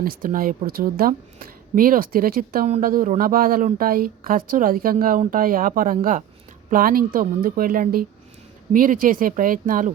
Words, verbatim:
ఇస్తున్నాయో ఇప్పుడు చూద్దాం. మీరు స్థిరచిత్తం ఉండదు, రుణ బాధలు ఉంటాయి, ఖర్చులు అధికంగా ఉంటాయి. వ్యాపారంగా ప్లానింగ్తో ముందుకు వెళ్ళండి. మీరు చేసే ప్రయత్నాలు